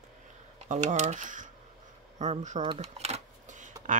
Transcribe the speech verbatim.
a large arm shard.